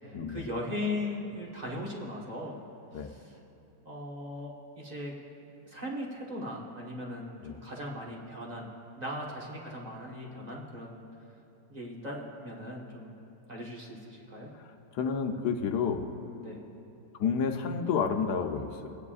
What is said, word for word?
그 여행을 다녀오시고 나서 네. 어 이제 삶의 태도나 아니면은 좀 음. 가장 많이 변한 나 자신이 가장 많이 변한 그런 게 있다면은 좀 알려주실 수 있으실까요? 저는 그 뒤로 네. 동네 산도 아름다워 보였어요.